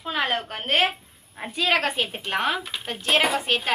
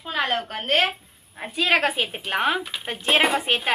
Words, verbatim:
Spoon அளவுக்கு வந்து ஜீரகம் சேர்த்துக்கலாம். இப்போ ஜீரகம் சேர்த்து